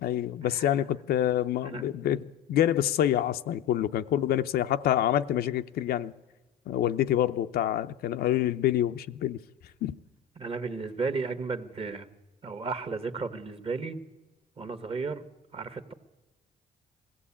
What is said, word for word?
ايوه بس يعني كنت ما- ب- ب- جانب الصيع اصلا كله كان كله جانب صيع، حتى عملت مشاكل كتير يعني. والدتي برضو بتاع كانوا قالوا لي البلي ومش البلي. انا بالنسبه لي اجمد او احلى ذكرى بالنسبه لي وانا صغير، عارف